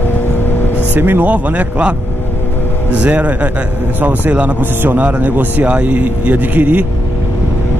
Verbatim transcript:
Seminova, né? Claro. Zero, é, é só você ir lá na concessionária negociar e, e adquirir.